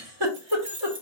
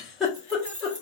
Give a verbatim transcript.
(no speech)